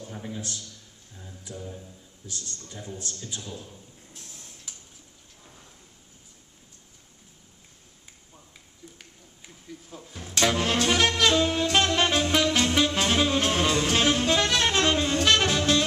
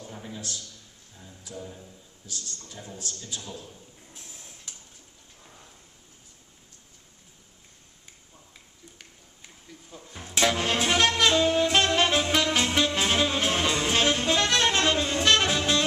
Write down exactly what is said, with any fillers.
for having us, and uh, this is the Devil's Interval.